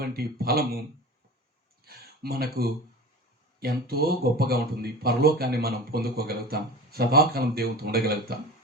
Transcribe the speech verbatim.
వంటి ఫలము మనకు ఎంతో గొప్పగా ఉంటుంది. పరలోకాన్ని మనం పొందుకోగలుగుతాం, సదాకాలం దేవునితో ఉండగలుగుతాం.